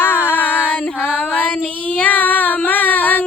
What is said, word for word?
हवनिया